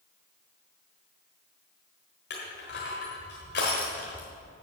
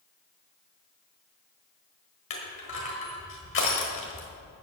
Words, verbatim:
(no speech)